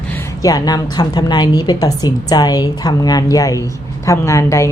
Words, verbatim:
อย่านำคำทำนายนี้ไปตัดสินใจทำงานใหญ่ทำงานใด